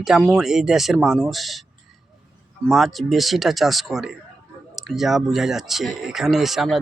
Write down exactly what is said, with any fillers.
কেমন এই দেশের মানুষ মাছ বেশিটা চাষ করে, যা বোঝা যাচ্ছে এখানে এসে আমরা